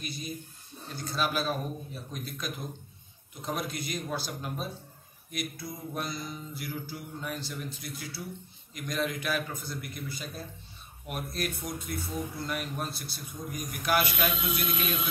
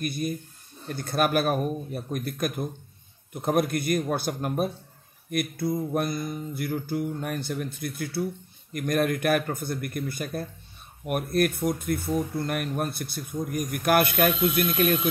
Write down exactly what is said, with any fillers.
कीजिए। यदि ख़राब लगा हो या कोई दिक्कत हो तो खबर कीजिए। WhatsApp number eight to one zero two nine seven three three to, ये मेरा रिटायर्ड प्रोफेसर बी के मिश्रा का है, और eight four three four to nine one six six four ये विकास का है। कुछ दिन के लिए